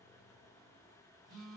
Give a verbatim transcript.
(no speech)